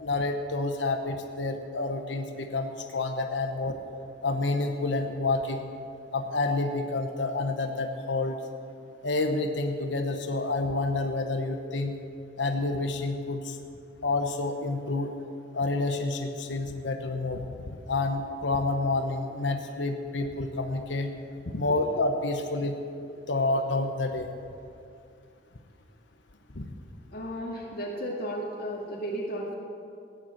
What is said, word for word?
narrate those habits, their uh, routines become stronger and more uh, meaningful, and walking up early becomes the another that holds everything together. So I wonder whether you think early wishing could also improve a relationship since better mood and calmer morning makes people communicate more uh, peacefully throughout the day. Uh, that's a thought, uh, a very thoughtful.